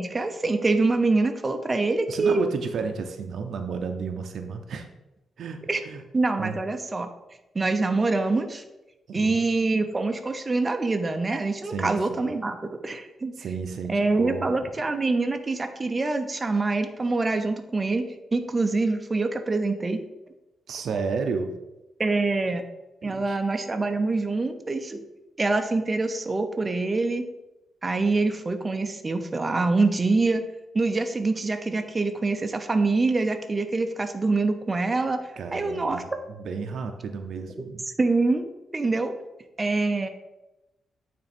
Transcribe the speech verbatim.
Que é assim, teve uma menina que falou pra ele Isso não é que muito diferente assim não, namorando em uma semana. Não, mas Hã. olha só, nós namoramos Hum. e fomos construindo a vida, né, a gente não Sim, casou sim. também rápido. Sim, sim, Eh, ele falou que tipo tinha uma menina que já queria chamar ele pra morar junto com ele, inclusive fui eu que apresentei. Sério? É, ela nós trabalhamos juntas, ela se interessou por ele, aí ele foi, conheceu, foi lá um dia, no dia seguinte já queria que ele conhecesse a família, já queria que ele ficasse dormindo com ela, aí eu: "Nossa". Caramba, bem rápido mesmo. Sim, entendeu? Eh